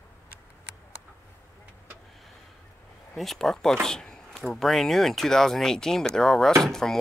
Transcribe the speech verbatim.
These spark plugs, they were brand new in two thousand eighteen, but they're all rusted from